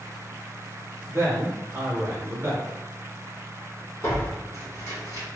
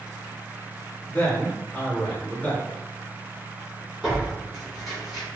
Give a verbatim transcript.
Then I rang the bell.